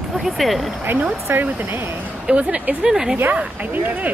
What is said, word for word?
What is it? I know it started with an A. It wasn't, isn't it an A? Yeah, I think it is.